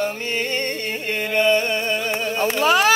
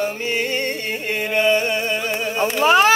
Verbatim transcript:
الله